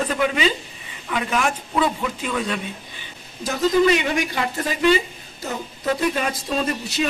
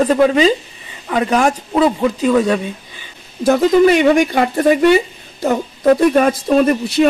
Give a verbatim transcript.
হতে পারবে আর গাছ পুরো ভর্তি হয়ে যাবে। যত তোমরা এইভাবে কাটতে থাকবে ততই গাছ তোমাদের পুষিয়ে